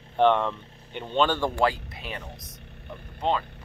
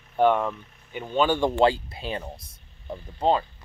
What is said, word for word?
um, in one of the white panels of the barn.